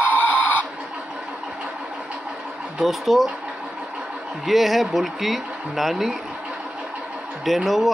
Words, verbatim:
दोस्तों ये है बुल की नानी डेनोवो